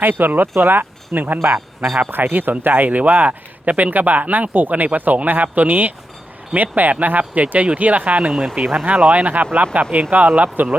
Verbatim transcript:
ให้ส่วนลดตัวละ หนึ่งพัน บาทนะครับใครที่สนใจหรือว่าจะเป็นกระบะนั่งปลูกอเนกประสงค์นะครับตัวนี้เมตรแปดนะครับเดี๋ยวจะอยู่ที่ราคา หนึ่งหมื่นสี่พันห้าร้อย นะครับรับกลับเองก็รับส่วนลด